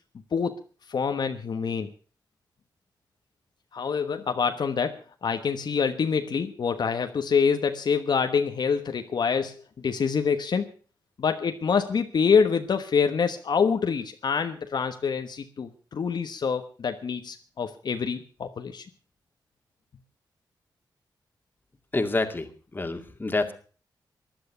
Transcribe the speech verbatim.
both firm and humane. However, apart from that, I can see ultimately what I have to say is that safeguarding health requires decisive action, but it must be paired with the fairness, outreach, and transparency to truly serve that needs of every population. Exactly. Well, that's